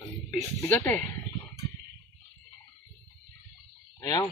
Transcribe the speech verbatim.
Bigat eh. Ayaw.